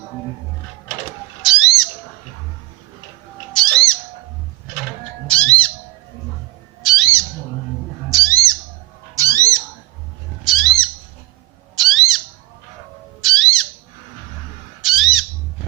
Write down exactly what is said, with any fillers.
(no speech)